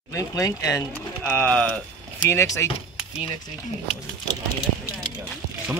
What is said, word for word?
Link Link and uh, Phoenix eight, Phoenix eighteen. Was it Phoenix eighteen? Yeah.